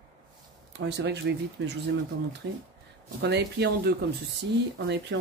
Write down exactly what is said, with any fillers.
Oui, c'est vrai que je vais vite, mais je vous ai même pas montré. Donc on avait plié en deux comme ceci, on avait plié en